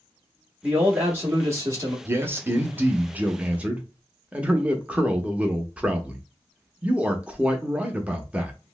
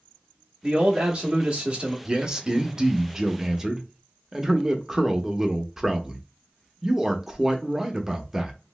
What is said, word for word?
The old absolutist system. Yes, indeed, Jo answered, and her lip curled a little proudly. You are quite right about that.